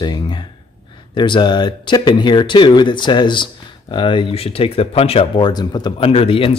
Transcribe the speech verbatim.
There's a tip in here too that says uh, you should take the punch-out boards and put them under the insert.